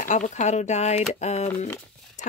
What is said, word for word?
avocado dyed um,